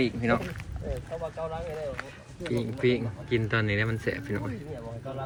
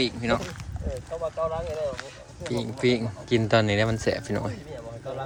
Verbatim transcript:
ปีกพี่น้องปีกปีกกินตอนนี้ได้มันแสบพี่น้อง